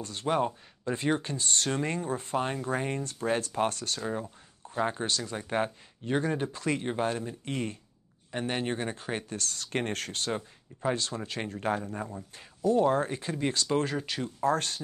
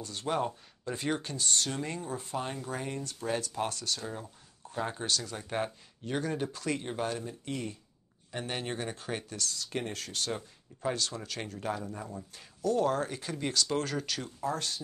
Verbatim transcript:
as well. But if you're consuming refined grains, breads, pasta, cereal, crackers, things like that, you're going to deplete your vitamin E, and then you're going to create this skin issue. So you probably just want to change your diet on that one. Or it could be exposure to arsenic